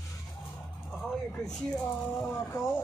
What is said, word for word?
Oh, you can see, uh,